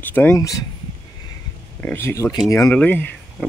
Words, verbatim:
stings. There's he's looking yonderly.